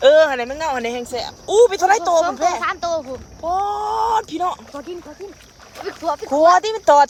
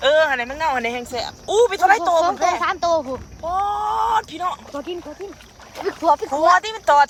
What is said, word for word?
เอออันไหนมันเน่าอันไหนแห้งแสบอู้ไปเท่าไรโตมันแพ้สามโตคุณโอ้พี่น้องขอกินขอกินขัวที่มันตอด